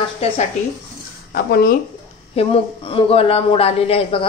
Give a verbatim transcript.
नाश्त्यासाठी आपण हे मूग मुगाला मोड आलेले आहेत बघा।